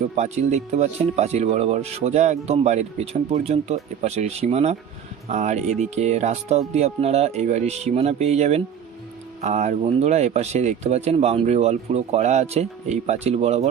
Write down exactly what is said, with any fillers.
পাঁচিল দেখতে পাচ্ছেন, পাঁচিল বরাবর সোজা একদম বাড়ির পেছন পর্যন্ত এপাশের সীমানা, আর এদিকে রাস্তা অবধি আপনারা এই বাড়ির সীমানা পেয়ে যাবেন। আর বন্ধুরা এপাশে দেখতে পাচ্ছেন বাউন্ডারি ওয়াল পুরো করা আছে এই পাঁচিল বরাবর।